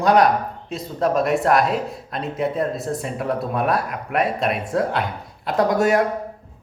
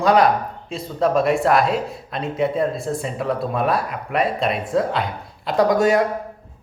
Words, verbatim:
तुम्हाला ते सुद्धा बघायचं आहे आणि त्या त्या रिसर्च सेंटरला तुम्हाला अप्लाय करायचं आहे. आता बघूया